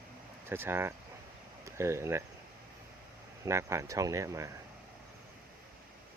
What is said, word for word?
ช้าๆเออเนี่ยลากผ่านช่องนี้มา